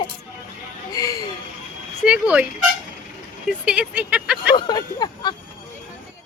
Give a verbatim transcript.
সে কই?